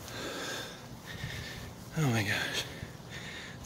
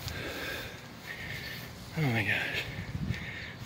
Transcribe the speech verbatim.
Oh my gosh.